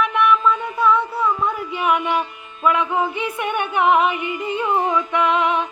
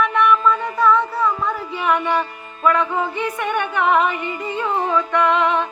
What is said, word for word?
ಮನದಾಗ ಮರುಗ್ಯಾನ ಒಳಗೋಗಿ ಸೆರಗ ಹಿಡಿಯೂತ